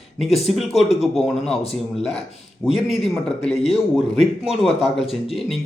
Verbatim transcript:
நீங்கள் சிவில் கோர்ட்டுக்கு போகணும்னு அவசியம் இல்லை. உயர்நீதிமன்றத்திலேயே ஒரு ரிட் மனுவை தாக்கல் செஞ்சு நீங்கள்